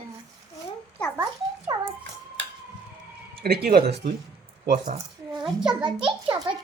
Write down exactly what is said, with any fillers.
এটা কি করছিস তুই? কষা